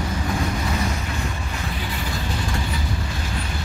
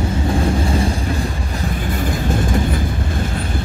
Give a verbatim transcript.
(no speech)